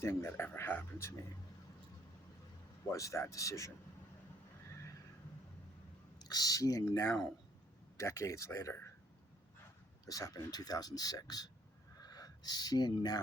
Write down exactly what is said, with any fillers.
thing that ever happened to me was that decision. Seeing now, decades later, this happened in two thousand six, seeing now